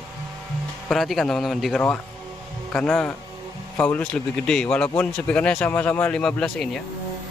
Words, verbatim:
Perhatikan teman-teman di keroak, karena Faulus lebih gede, walaupun speakernya sama-sama lima belas in ya.